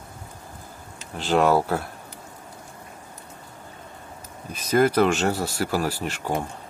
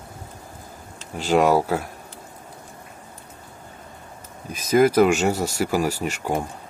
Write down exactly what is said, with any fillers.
Жалко. И все это уже засыпано снежком.